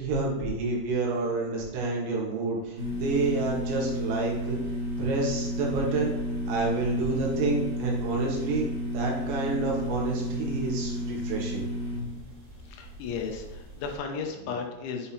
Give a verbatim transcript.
your behavior or understand your mood. They are just like press the button, I will do the thing, and honestly, that kind of honesty is refreshing. Yes, the funniest part is